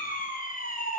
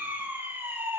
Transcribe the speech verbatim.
(no speech)